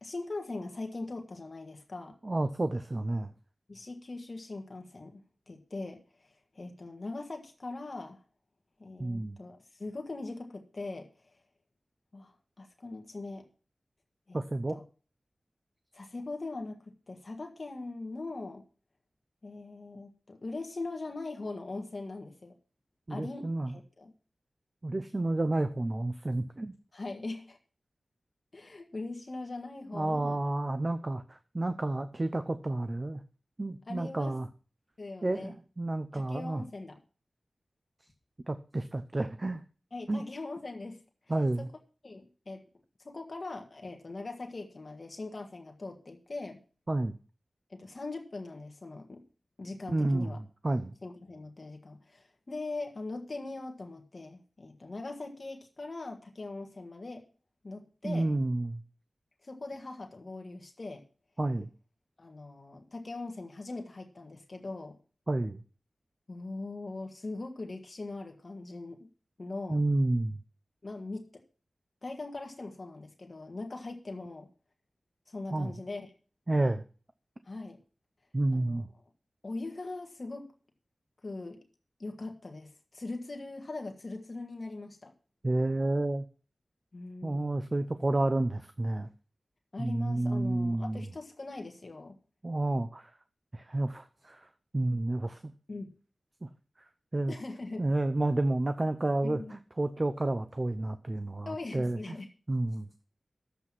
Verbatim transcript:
新幹線が最近通ったじゃないですか。ああ、そうですよね。西九州新幹線って言って、えっと、長崎から、えうん。っと、すごく短くって、わ、あそこの地名、えっ佐世保。と、佐世保ではなくって、佐賀県の、えっと、嬉野じゃない方の温泉なんですよ。ありん、え嬉野、っと、嬉野じゃない方の温泉。はい。嬉野じゃない方の、ああ、なんか、なんか聞いたことある。んあなんりますか、え、よね。なんか、武雄温あ泉だ。だってしたっけ。はい、武雄温泉です。はい。そこに、え、そこから、えっと、長崎駅まで新幹線が通っていて、はい。えっと、さんじゅっぷんなんです、その時間的にうん。は。はい。新幹線に乗ってる時間。で、あ、乗ってみようと思って、えっと、長崎駅から武雄温泉まで乗っうて、ん。そこで母と合流して、はい。あの、武雄温泉に初めて入ったんですけど、はい。おー、すごく歴史のある感じうの、ん。まあ、見た、外観からしてもそうなんですけど、中入ってもそんな感じあ、で、ええ。はい。あうん。の、お湯がすごく良かったです。ツルツル、肌がツルツルになりました。ええ。うん。ああ、そういうところあるんですね。うあります。あの、あとん。人少ないですよ。ああ、やっぱ、うん、やっぱそ、うん。えーえーまあでもなかなかうん、東京からは遠いなというのはあ遠いですって、ね。うん、